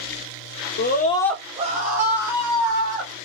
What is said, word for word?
Oh!